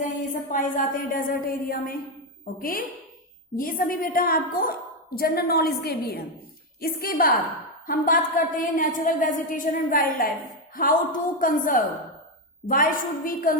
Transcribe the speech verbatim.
ये सब पाए जाते हैं डेजर्ट एरिया में। ओके, ये सभी बेटा आपको जनरल नॉलेज के भी है। इसके बाद हम बात करते हैं natural vegetation and wild life, how to conserve, why should we